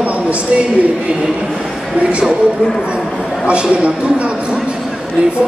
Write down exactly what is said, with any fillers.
aan de steen weer meenemen. Dus ik zou oproepen van, als je er naartoe gaat, goed.